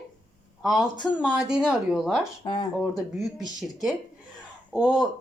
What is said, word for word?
altın madeni arıyorlar. He. Orada büyük bir şirket. O